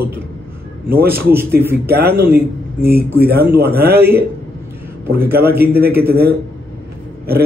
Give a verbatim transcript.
No es justificando ni, ni cuidando a nadie, porque cada quien tiene que tener